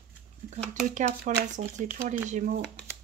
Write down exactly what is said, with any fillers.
Encore deux cartes pour la santé pour les Gémeaux.